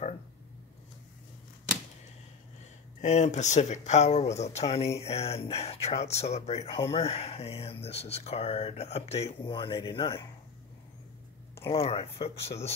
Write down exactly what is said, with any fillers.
card. And Pacific Power with Ohtani and Trout celebrate Homer. And this is card update one eighty-nine. All right, folks, so this